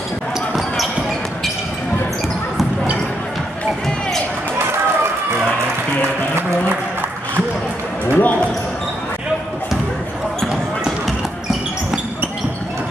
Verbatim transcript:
Walton.